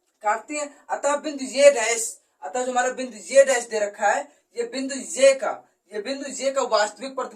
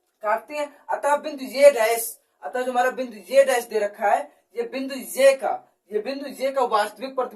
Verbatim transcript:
काटते हैं। अतः बिंदु ये डैश, अतः जो हमारा बिंदु ये डैश दे रखा है, ये बिंदु ये का ये बिंदु ये का वास्तविक